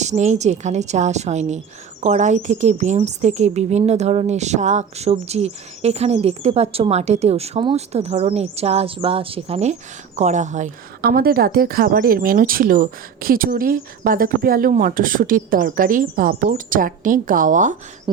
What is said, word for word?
নেই যে এখানে চাষ হয়নি। কড়াই থেকে বিনস থেকে বিভিন্ন ধরনের শাক সবজি এখানে দেখতে পাচ্ছ মাঠেতেও সমস্ত ধরনের চাষবাস সেখানে করা হয়। আমাদের রাতের খাবারের মেনু ছিল খিচুড়ি, বাঁধাকপি আলু মটরশুঁটির তরকারি, পাঁপড়, চাটনি, গাওয়া,